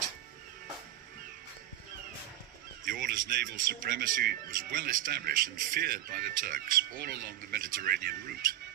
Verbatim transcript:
The Order's naval supremacy was well established and feared by the Turks all along the Mediterranean route.